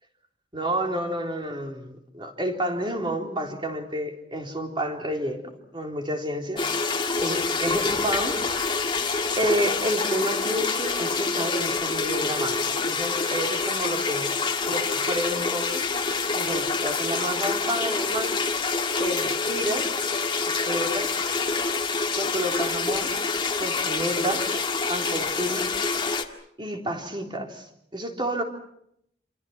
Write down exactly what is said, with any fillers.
No, no, no, no, no, no, no. No. El pan de jamón básicamente es un pan relleno, no hay mucha ciencia. Es, es un pan. Eh, el tema aquí es que esto sabe exactamente de la masa. Entonces, eso es como lo que, lo que queremos hacer. Se hace la masa del pan, el pan, eh, tiras, fregas, se coloca jamón, tocineta, aceitún y pasitas. Eso es todo lo